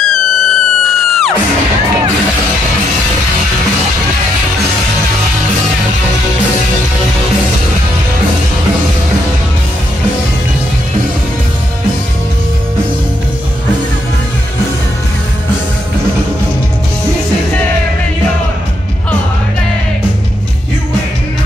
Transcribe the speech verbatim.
(no speech)